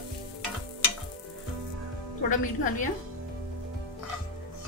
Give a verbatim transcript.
थोडं मीठ घालूया.